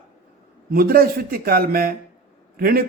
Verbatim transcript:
मुद्रास्फीति काल में ऋणी